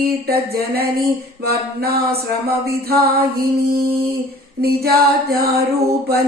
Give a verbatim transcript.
जननी वर्णाश्रम विधायिनी निजाज्ञारूप